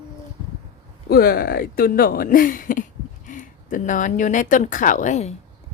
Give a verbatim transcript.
ว้ายตัวนอนตัวนอนอยู่ในต้นเขาเอ้ย